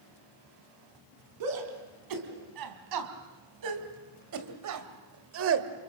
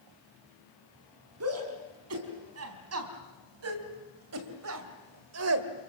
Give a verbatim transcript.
(no speech)